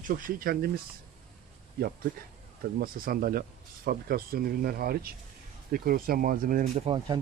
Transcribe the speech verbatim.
Çok şeyi kendimiz yaptık. Tabii masa sandalye fabrikasyon ürünler hariç dekorasyon malzemelerinde falan kendi